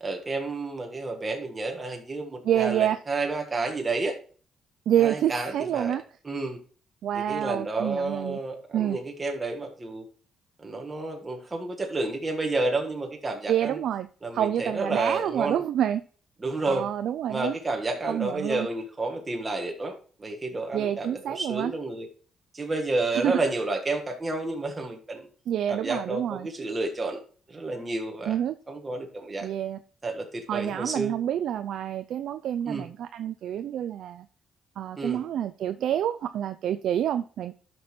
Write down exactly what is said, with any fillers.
Ờ, cái em mà cái hồi bé mình nhớ là hình như một Yeah, ngày là yeah. hai ba cái gì đấy á, Yeah, hai chính cái thì xác luôn á. phải. Ừm, thì cái lần Wow, đó công nhận là ăn ừm. những cái kem đấy mặc dù nó nó, ừm, không có chất lượng như kem bây giờ đâu, nhưng mà cái cảm giác Yeah, đúng ăn rồi, là hầu mình như thấy toàn rất là đá là không à, đúng ngon. hông bạn? Đúng rồi, Ờ, đúng rồi mà á, cái cảm giác ăn công đó bây nhận giờ luôn. mình khó mà tìm lại được lắm, vì khi đó ăn Yeah, cảm chính giác nó xác luôn sướng á. trong người. Chứ bây giờ rất là nhiều loại kem khác nhau nhưng mà mình vẫn Yeah, cảm đúng giác rồi, đúng đó có rồi. cái sự lựa chọn rất là nhiều Ừm và hứm. không có được cảm giác Yeah. thật là tuyệt Hồi vời như hồi nhỏ mình xưa. hông biết là ngoài cái món kem ra bạn Ừm. có ăn, kiểu, giống như là, ờ, cái món Ừm. là kẹo kéo hoặc là kẹo chỉ hông? Bạn